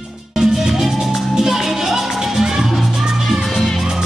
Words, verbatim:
(no speech)